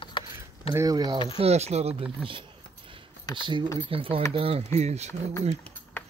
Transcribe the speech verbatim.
And here we are, the first lot of bins. Let's see what we can find down here, shall we?